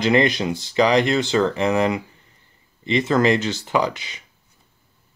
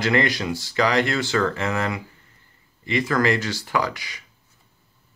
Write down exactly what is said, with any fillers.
Imagination, Sky Huser, and then Aether Mage's Touch.